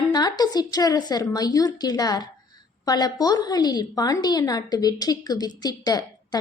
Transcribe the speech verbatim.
அந்நாட்டு சிற்றரசர் மையூர் கிழார் பல போர்களில் பாண்டிய நாட்டு வெற்றிக்கு வித்திட்ட